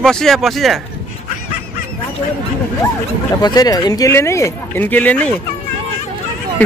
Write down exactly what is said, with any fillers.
बस जा बस जा पहुँचे इनके लिए नहीं है इनके लिए नहीं है